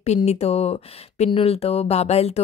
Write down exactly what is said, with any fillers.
పిన్నితో పిన్నులతో బాబాయిలతో